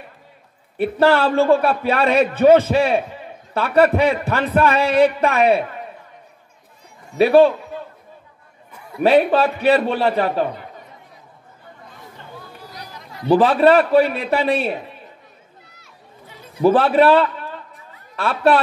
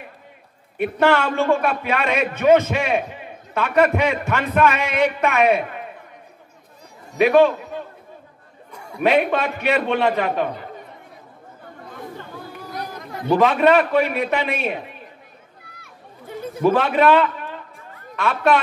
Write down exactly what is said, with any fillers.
इतना आप लोगों का प्यार है, जोश है, ताकत है, थानसा है, एकता है। देखो, मैं एक बात क्लियर बोलना चाहता हूं, बुबागरा कोई नेता नहीं है। बुबागरा आपका